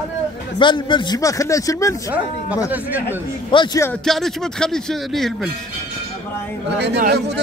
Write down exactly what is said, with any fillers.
ما الملج ما خلاش الملج؟ ما خلاش الملج. واش انت علاش ما تخليش ليه الملج؟